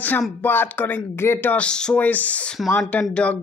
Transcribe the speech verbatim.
हम बात करें ग्रेटर स्विस माउंटेन डॉग